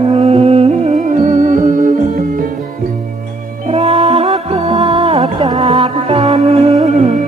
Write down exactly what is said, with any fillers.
รักจากกัน